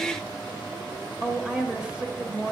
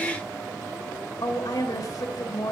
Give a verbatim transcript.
Oh, I am restricted more.